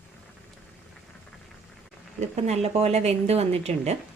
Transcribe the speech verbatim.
ഇതിപ്പോൾ നല്ലപോലെ വെന്ത് വന്നിട്ടുണ്ട്.